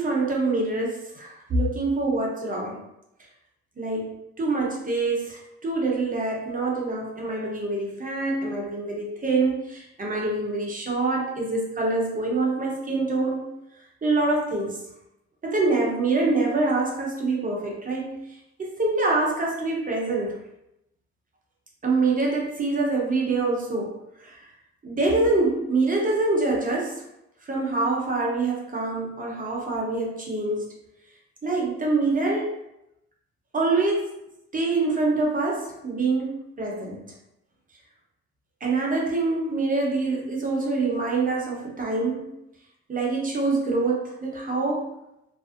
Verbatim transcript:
front of mirrors looking for what's wrong. Like too much this, too little that, not enough. Am I looking very fat? Am I looking very thin? Am I looking very short? Is this colors going off my skin tone? A lot of things. But the ne- mirror never asks us to be perfect, right? It simply asks us to be present. A mirror that sees us every day also. There doesn't mirror doesn't judge us from how far we have come or how far we have changed. Like the mirror always stay in front of us being present. Another thing mirror these is also remind us of a time, like it shows growth, that how